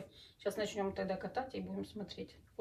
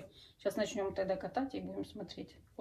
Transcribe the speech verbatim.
Сейчас начнем тогда катать и будем смотреть.